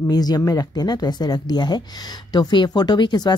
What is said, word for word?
Museum में रखते हैं ना, तो ऐसे रख दिया है। तो फिर फोटो भी खिंचवा